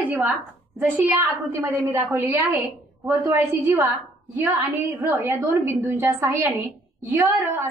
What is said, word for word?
जीवा जशी या आकृतीमध्ये मी दाखवलेली आहे, वर्तुळाची जीवा य आणि र या दोन बिंदूंच्या साहाय्याने य र